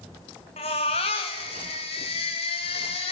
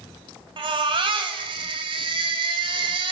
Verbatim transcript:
(no speech)